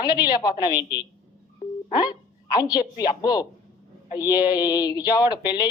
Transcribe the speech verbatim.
సంగతిలేకపోతున్నావు ఏంటి అని చెప్పి అబ్బో విజయవాడ పెళ్ళి